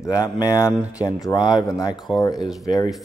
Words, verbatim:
That man can drive, and that car is very